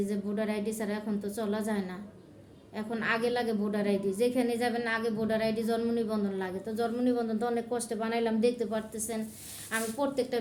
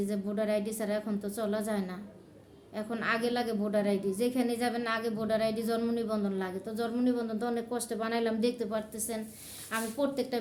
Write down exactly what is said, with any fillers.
যে voter ID ছাড়া এখন তো চলা যায় না, এখন আগে লাগে ভোটার আইডি, যেখানে যাবেন আগে ভোটার আইডি জন্ম নিবন্ধন লাগে। তো জন্ম নিবন্ধন তো অনেক কষ্টে বানাইলাম, দেখতে পারতেছেন আমি প্রত্যেকটা